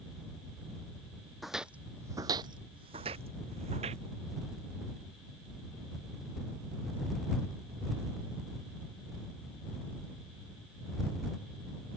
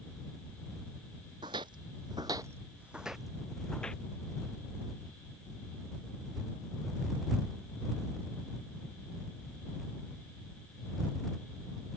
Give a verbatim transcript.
(no speech)